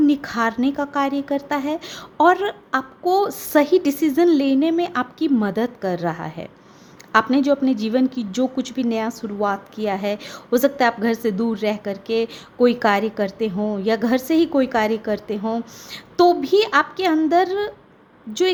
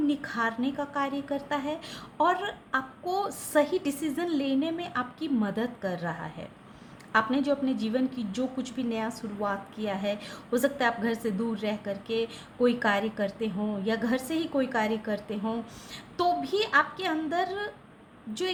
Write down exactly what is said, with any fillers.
निखारने का कार्य करता है और आपको सही डिसीज़न लेने में आपकी मदद कर रहा है। आपने जो अपने जीवन की जो कुछ भी नया शुरुआत किया है, हो सकता है आप घर से दूर रह करके कोई कार्य करते हों या घर से ही कोई कार्य करते हों, तो भी आपके अंदर जो